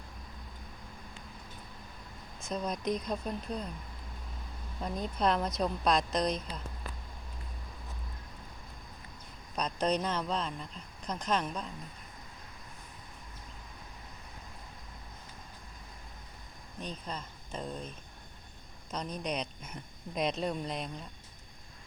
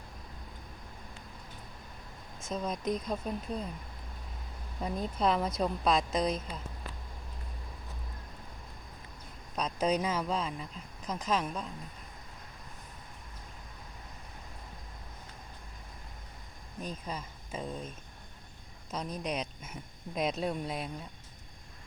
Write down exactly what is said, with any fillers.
สวัสดีครับเพื่อนๆวันนี้พามาชมป่าเตยค่ะป่าเตยหน้าบ้านนะคะข้างๆบ้านนะคะนี่ค่ะเตยตอนนี้แดดแดดเริ่มแรงแล้ว